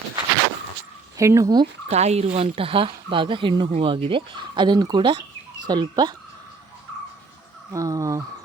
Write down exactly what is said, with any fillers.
ಹೆಣ್ಣು ಹೂ ಕಾಯಿ ಇರುವಂತಹ ಭಾಗ ಹೆಣ್ಣು ಹೂವಾಗಿದೆ. ಅದನ್ನು ಕೂಡ ಸ್ವಲ್ಪ